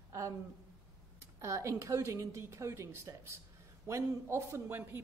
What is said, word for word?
um, uh, encoding and decoding steps. When, often when people